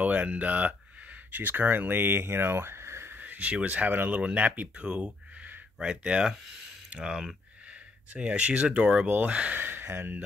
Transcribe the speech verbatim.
and uh, she's currently, you know, she was having a little nappy poo right there. Um, so yeah, she's adorable, and